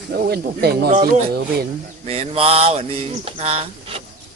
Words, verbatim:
แล้วเว้นพวกแต่งนอนตีเต๋อเว้นเหม็นว่าวันนี้นะ